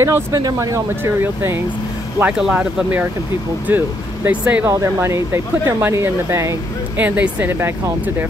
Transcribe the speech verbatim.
They don't spend their money on material things like a lot of American people do. They save all their money, they put their money in the bank, and they send it back home to their